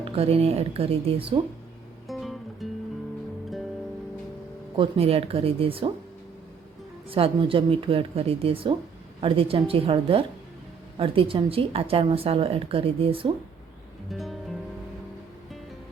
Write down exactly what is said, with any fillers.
કરીને એડ કરી દઈશું. કોથમીર એડ કરી દઈશું. સ્વાદ મુજબ મીઠું એડ કરી દઈશું. અડધી ચમચી હળદર, અડધી ચમચી આચાર મસાલો એડ કરી દઈશું.